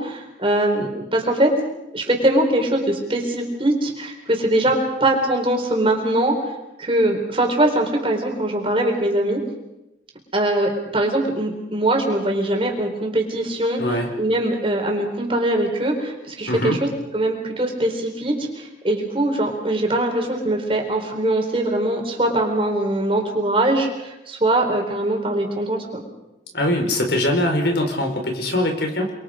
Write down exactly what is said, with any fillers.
Hem, parce qu'en fait, je fais tellement quelque chose de spécifique que c'est déjà pas tendance maintenant que enfin, tu vois, c'est un truc, par exemple, quand j'en parlais avec mes amis, heu, par exemple, m moi, je me voyais jamais en compétition Ouais. ou même, heu, à me comparer avec eux parce que je fais Mmh quelque mh. chose qui est quand même plutôt spécifique et du coup, genre, j'ai pas l'impression que je me fais influencer vraiment soit par mon entourage, soit, heu, carrément par les tendances, quoi. Ah oui, ça t'est jamais arrivé d'entrer en compétition avec quelqu'un?